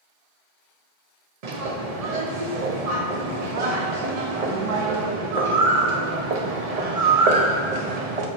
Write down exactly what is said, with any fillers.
(no speech)